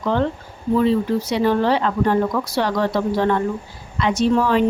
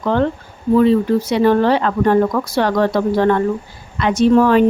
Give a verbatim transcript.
সকল মোৰ ইউটিউব চেনেললৈ আপোনালোকক স্বাগতম জনালোঁ। আজি মই